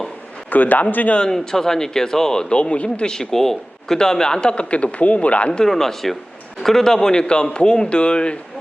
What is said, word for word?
그 남준현 처사님께서 너무 힘드시고 그 다음에 안타깝게도 보험을 안 들어놨어요. 그러다 보니까 보험들